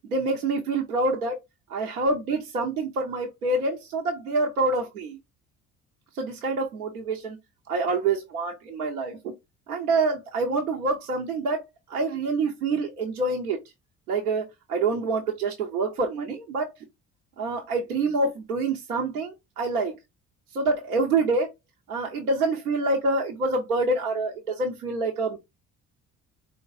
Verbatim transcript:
They makes me feel proud that I have did something for my parents so that they are proud of me. So this kind of motivation I always want in my life. And uh, I want to work something that I really feel enjoying it. Like uh, I don't want to just work for money, but uh, I dream of doing something I like, so that every day uh, it doesn't feel like a, it was a burden, or uh it doesn't feel like a